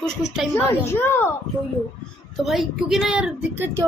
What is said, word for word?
कुछ कुछ टाइम बाद। यो यो तो भाई क्योंकि ना यार दिक्कत क्या